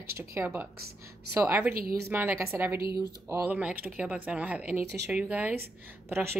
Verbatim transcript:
extra care bucks. So I already used mine. Like I said, I already used all of my extra care bucks. I don't have any to show you guys, but I'll show